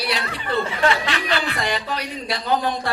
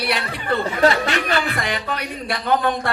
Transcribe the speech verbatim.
Yan itu. Bingung saya kok ini nggak ngomong.